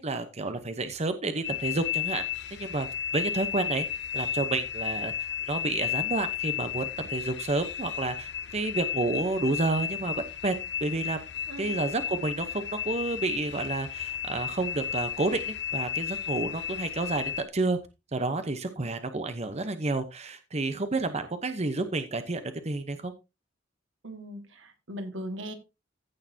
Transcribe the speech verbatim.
là, kiểu là, phải dậy sớm để đi tập thể dục chẳng hạn. Thế nhưng mà với cái thói quen đấy làm cho mình là nó bị, à, gián đoạn khi mà muốn tập thể dục sớm, hoặc là cái việc ngủ đủ giờ nhưng mà vẫn mệt, bởi vì là cái Ừm. giờ giấc của mình nó không nó cứ bị, gọi là, ờ, không được, ờ, cố định ấy, và cái giấc ngủ nó cứ hay kéo dài đến tận trưa, do đó thì sức khỏe nó cũng ảnh hưởng rất là nhiều. Thì không biết là bạn có cách gì giúp mình cải thiện được cái tình hình này không? Ừm, mình vừa nghe